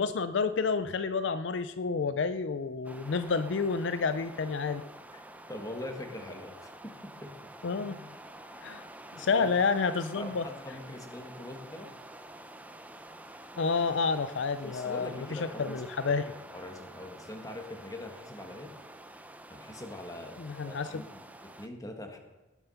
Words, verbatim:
بص نأجره كده ونخلي الواد عمار يسوق وهو جاي ونفضل بيه ونرجع بيه تاني عادي. طب والله فكرة حلوة. اه سهلة يعني هتتظبط. اه اعرف عادي، مفيش اكتر من الحبايب. بس انت عارف احنا كده هنحاسب على ايه؟ هنحاسب على هنحاسب اتنين تلاتة